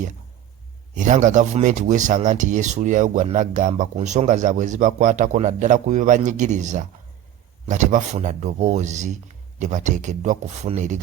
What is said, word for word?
era nga gavumenti weesanga nti yeesuulirayo gwa naggamba ku nsonga zaabwe ezibakwatako naddala ku bye banyigiriza nga tebafuna ddoboozi lye bateekeddwa kufuna eri